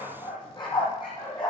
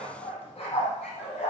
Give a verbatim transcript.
(no speech)